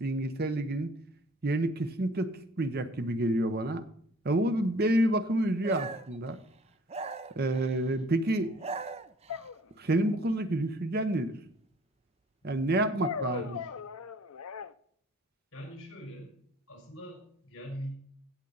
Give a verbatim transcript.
İngiltere Ligi'nin yerini kesinlikle tutmayacak gibi geliyor bana. Ya bu beni bir bakıma üzüyor aslında. Ee, peki senin bu konudaki düşüncen nedir? Yani ne yapmak lazım? Yani şöyle, aslında diğer